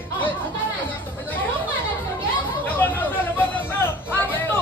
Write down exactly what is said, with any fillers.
Oh, laban na, laban na.